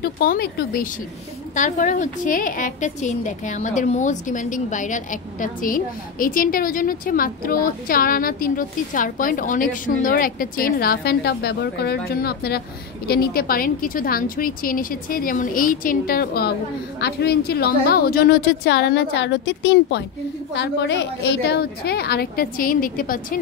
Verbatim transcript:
একটু কম একটু বেশি। তারপরে হচ্ছে একটা চেইন দেখায়, আমাদের মোস্ট ডিমান্ডিং ভাইরাল একটা চেইন। এই চেইনটার ওজন হচ্ছে মাত্র চার আনা তিন রত্তি চার পয়েন্ট। অনেক সুন্দর একটা চেইন, রাফ অ্যান্ড টাফ ব্যবহার করার জন্য আপনারা এটা নিতে পারেন। কিছু ধানছড়ি চেইন এসেছে, যেমন এই চেইনটার আঠেরো ইঞ্চি লম্বা, ওজন হচ্ছে চার আনা চার রত্তি তিন পয়েন্ট। তারপরে এইটা হচ্ছে আরেকটা চেইন দেখতে পাচ্ছেন,